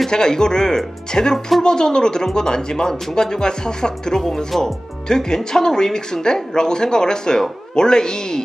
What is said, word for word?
제가 이거를 제대로 풀 버전으로 들은 건 아니지만 중간중간 싹싹 들어보면서 되게 괜찮은 리믹스인데? 라고 생각을 했어요. 원래 이